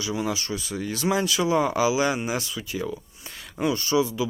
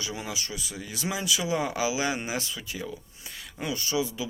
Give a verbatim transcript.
Вона щось і зменшила, але не суттєво. Ну, що